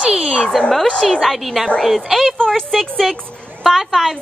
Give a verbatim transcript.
Moshi's. Moshi's I D number is A four six six five five